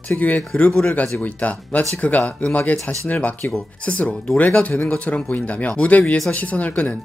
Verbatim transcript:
특유의 그루브를 가지고 있다. 마치 그가 음악에 자신을 맡기고 스스로 노래가 되는 것처럼 보인다며 무대 위에서 시선을 끄는